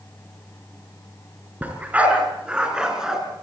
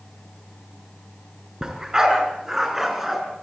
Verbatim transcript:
(no speech)